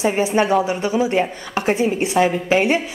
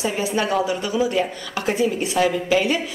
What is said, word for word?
səviyyəsində qaldırdığını deyən akademik İsayət Bəyli